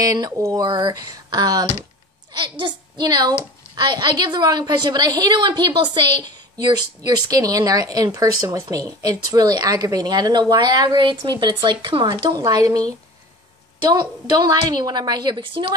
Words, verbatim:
or um, just, you know, I, I give the wrong impression, but I hate it when people say you're you're skinny and they're in person with me. It's really aggravating. I don't know why it aggravates me, but it's like, come on, don't lie to me. Don't don't lie to me when I'm right here, because you know what?